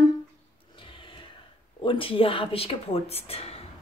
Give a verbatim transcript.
Und hier habe ich geputzt.